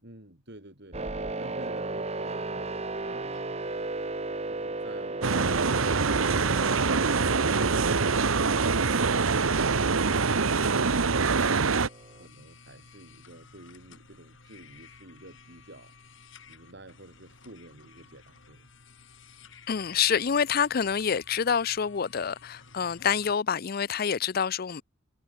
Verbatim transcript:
嗯，对对对，但是就是在我们的生活中，可能还是一个对于你这种质疑是一个比较无奈或者是负面的一个解答，对吧？嗯，是，因为他可能也知道说我的，嗯，担忧吧，因为他也知道说我们